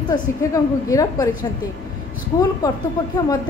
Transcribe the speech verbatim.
तो शिक्षक को गिरफ्त कर स्कूल कर्तृपक्ष